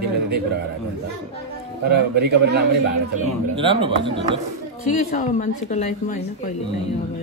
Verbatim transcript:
तिमीले त्यही कुरा गराएको तर रिकभरी राम्रै भएको छ राम्रो भएछ नि त ठिकै छ अब मान्छेको लाइफमा हैन कहिले काहीँ अब